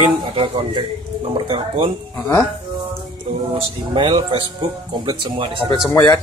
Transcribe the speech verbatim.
Ini ada kontak nomor telepon, uh-huh. terus email, Facebook, komplit semua di sini. Komplit semua ya.